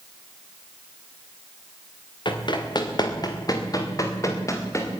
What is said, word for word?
(no speech)